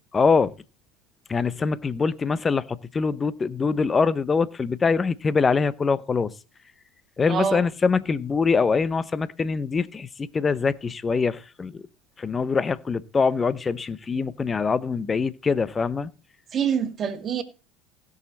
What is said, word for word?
اه. يعني السمك البلطي مثلا لو حطيت له دود دود الارض دوت في البتاع يروح يتهبل عليها كلها وخلاص. غير مثلا اه. السمك البوري او اي نوع سمك تاني نضيف تحسيه كده ذكي شويه في ال... في ان هو بيروح ياكل الطعم، يقعد يشمشم فيه، ممكن يقعده من بعيد كده، فاهمه؟ في التنقية.